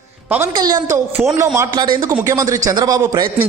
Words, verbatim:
పవన్ కళ్యాణ్తో ఫోన్లో మాట్లాడేందుకు ముఖ్యమంత్రి చంద్రబాబు ప్రయత్నించారు.